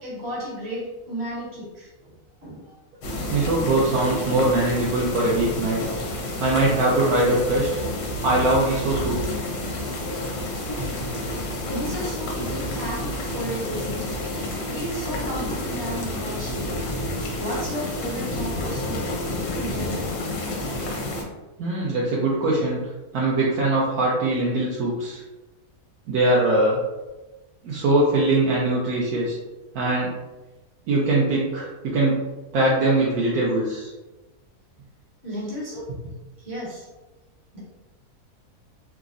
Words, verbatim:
It got a great umami kick. Miso broth sounds more manageable for a weeknight. I might have to try the first. I love miso soup. Miso soup is a classic for a reason. It's so comforting and refreshing. What's your favorite type of soup? Hmm, that's a good question. I'm a big fan of hearty lentil soups. They are uh, so filling and nutritious, and you can pick, you can pack them with vegetables. Lentil soup? Yes,